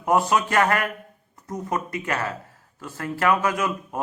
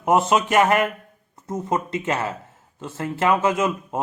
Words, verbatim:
और सौ क्या है, टू फोर्टी क्या है। तो संख्याओं का जो